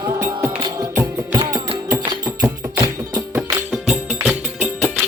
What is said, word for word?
(no speech)